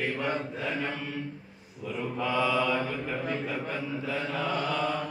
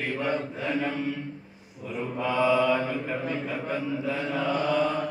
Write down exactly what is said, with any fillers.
वर्धनम् उर्वारुकमिकबन्धना